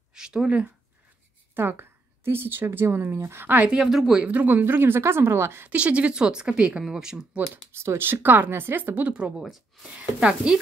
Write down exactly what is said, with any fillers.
что ли. Так, тысяча, где он у меня? А, это я в другой, в другом, другим заказом брала. тысяча девятьсот с копейками, в общем. Вот, стоит. Шикарное средство, буду пробовать. Так, и